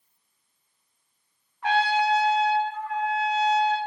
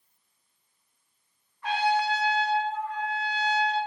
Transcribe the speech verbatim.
(no speech)